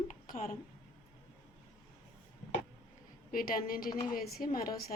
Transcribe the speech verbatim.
కారం వీటన్నింటినీ వేసి మరోసారి